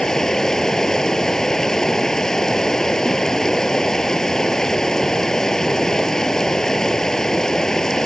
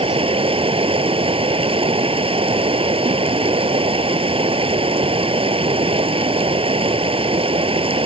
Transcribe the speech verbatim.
(no speech)